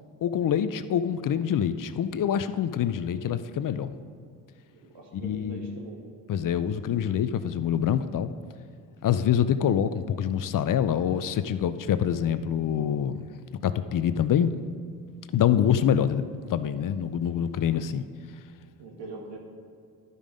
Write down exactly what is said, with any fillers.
Ou com leite ou com creme de leite. Com, eu acho que com creme de leite ela fica melhor. Eu acho que creme de leite tá bom. Pois é, eu uso creme de leite para fazer o molho branco e tal. Às vezes eu até coloco um pouco de mussarela, ou se você tiver, tiver por exemplo, o catupiry também, dá um gosto melhor também, né? No, no, no creme assim.